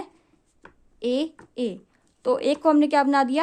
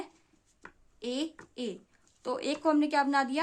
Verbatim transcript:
ए ए, तो एक को हमने क्या बना दिया